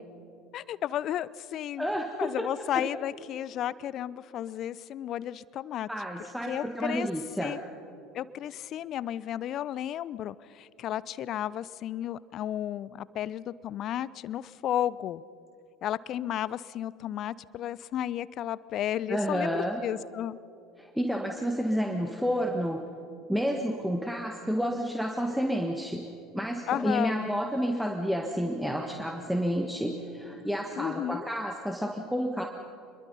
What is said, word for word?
Eu vou sim, mas eu vou sair daqui já querendo fazer esse molho de tomate, Faz, porque faz eu porque é uma delícia. cresci eu cresci minha mãe vendo e eu lembro que ela tirava, assim, o a o a pele do tomate no fogo. Ela queimava, assim, o tomate para sair aquela pele, eu só lembro Aham. disso. Então, mas se você fizer no forno, mesmo com casca, eu gosto de tirar só a semente. Mas co e a minha Aham. avó também fazia assim, ela tirava a semente e assava com a Uhum. casca, só que com o ca